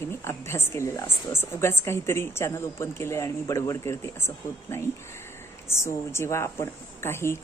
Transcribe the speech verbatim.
मी अभ्यास केलेला असतो. असं उगाच काहीतरी चॅनल ओपन केलंय आणि मी बडबड करते असं होत नाही. सो जेव्हा आपण काही